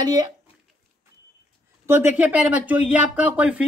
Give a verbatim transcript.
तो देखिए प्यारे बच्चों, ये आपका कोई